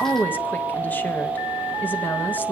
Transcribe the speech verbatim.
always quick and assured. Isabella